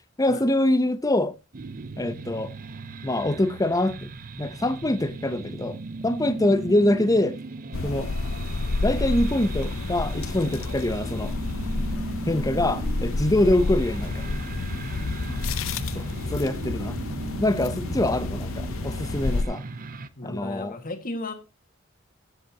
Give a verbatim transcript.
だからそれを入れると、えっと、まあお得かなって。なんかさんポイントかかるんだけど、さんポイント入れるだけで、その、大体にポイントがいちポイントかかるような、その、変化が自動で起こるようになるから。それやってるな。なんかそっちはあるのなんか、おすすめのさ、あのー、最近は、